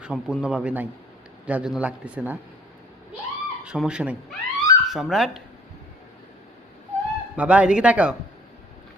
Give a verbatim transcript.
সম্পূর্ণভাবে নাই, যার জন্য লাগতেছে না, সমস্যা নেই। সম্রাট বাবা এদিকে তাকাও।